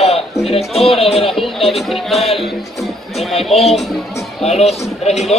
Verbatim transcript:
Directora de la Junta Distrital de Maimón, a los regidores.